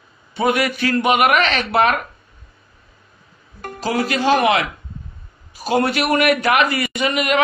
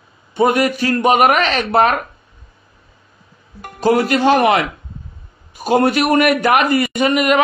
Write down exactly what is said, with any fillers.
প্রতি তিন বছরে একবার কমিটি ফর্ম হয়। কমিটি উনি যা দিয়েছেন